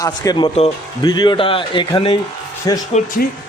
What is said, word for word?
আজকের মতো ভিডিওটা এখানেই শেষ করছি।